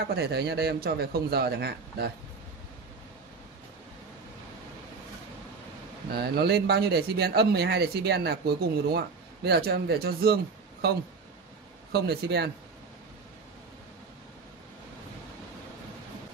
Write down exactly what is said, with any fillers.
có thể thấy nha, đây em cho về không giờ chẳng hạn. Đây. Đấy, nó lên bao nhiêu decibel? Âm mười hai decibel là cuối cùng rồi đúng không ạ? Bây giờ cho em về cho dương không. không decibel.